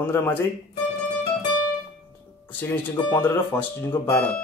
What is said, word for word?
पन्ध्र मा चाहिँ सेकेन्ड स्ट्रिङको पन्ध्र र फर्स्ट स्ट्रिङको बाह्र